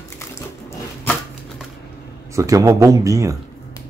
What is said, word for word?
Isso aqui é uma bombinha.